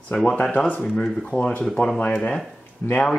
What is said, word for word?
So what that does, we move the corner to the bottom layer there. Now we